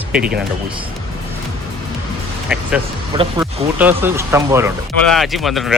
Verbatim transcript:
ഇരിക്കുന്നുണ്ട് boys. Excess ഇവിടെ full scooters ഇഷ്ടം പോലെ ഉണ്ട്. നമ്മൾ അജിം വന്നിട്ടുണ്ട്